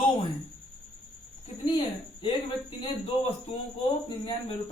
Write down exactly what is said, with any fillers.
दो हैं। कितनी है? एक व्यक्ति ने दो वस्तुओं को निन्यानवे रुपए